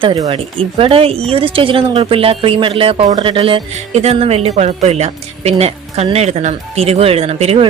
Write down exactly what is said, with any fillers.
പരിപാടി. ഇവിടെ ഈ ഒരു സ്റ്റേജിലൊന്നും കുഴപ്പമില്ല. ക്രീം ഇടല്, പൗഡർ ഇടല്, ഇതൊന്നും വലിയ കുഴപ്പമില്ല. പിന്നെ കണ്ണെഴുതണം, പിരികു എഴുതണം. പിരികു